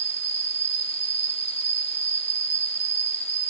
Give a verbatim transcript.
(no speech)